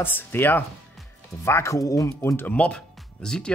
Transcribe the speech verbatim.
der Vakuum und Mob. Sieht ihr